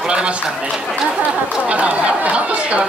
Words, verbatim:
来られましたんで、まだ半年から